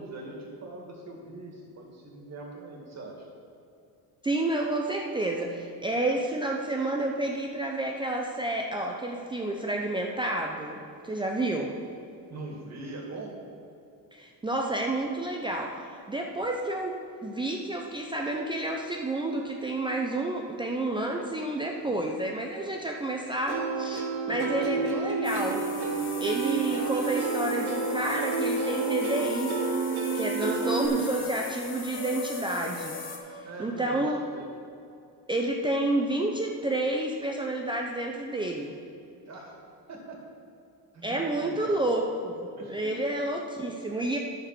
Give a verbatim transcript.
a gente fala se eu vi, se pode se enviar por aí, você acha? Sim, não, com certeza. É, esse final de semana eu peguei pra ver aquela série, ó, aquele filme Fragmentado. Você já viu? Não vi, é bom? Nossa, é muito legal. Depois que eu vi que eu fiquei sabendo que ele é o segundo, que tem mais um, tem um antes e um depois. Aí, mas eu já tinha começado, mas ele é bem legal. Ele conta a história de um cara que ele tem T D I, que é transtorno dissociativo de identidade. É, Então, ele tem vinte e três personalidades dentro dele. ah, É muito louco. Ele é louquíssimo. E